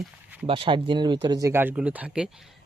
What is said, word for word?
বা ষাট দিনের ভিতরে যে গাছগুলো থাকে